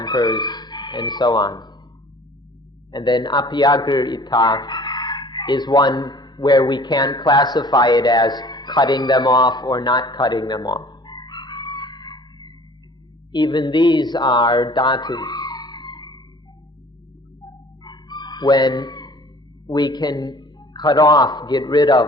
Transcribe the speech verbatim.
emperors, and so on. And then Apyagrita is one where we can't classify it as cutting them off or not cutting them off. Even these are dhatus. When we can cut off, get rid of